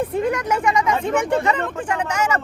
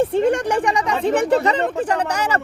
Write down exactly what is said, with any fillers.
civil જ લઈ ચાલે સિવિલ થી ઘરે મૂકી ચાલે